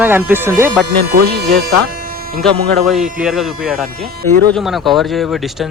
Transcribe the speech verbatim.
అనిపిస్తుంది, బట్ నేను కోషిష్ చేస్తా ఇంకా ముంగడ పోయి క్లియర్గా చూపించడానికి. ఈరోజు మనం కవర్ చేయబోయే డిస్టెన్స్